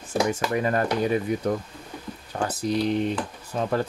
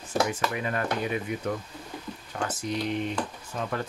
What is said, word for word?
sabay-sabay na natin i-review to. Tsaka si, so nga pala